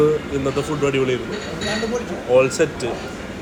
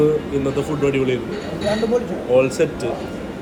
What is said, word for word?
ഇന്നത്തെ ഫുഡ് അടിപൊളിയായിരുന്നു. All set